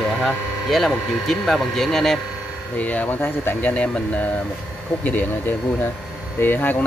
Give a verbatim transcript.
Dạ ha, giá là một triệu chín ba vận chuyển nha anh em. Thì Văn Thái sẽ tặng cho anh em mình một khúc dây điện chơi vui ha. Thì hai con